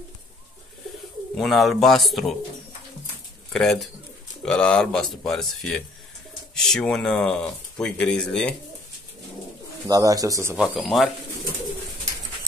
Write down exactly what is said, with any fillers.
Un albastru, cred că la albastru pare să fie. Și un uh, pui grizzly, dar avea acces să se facă mari.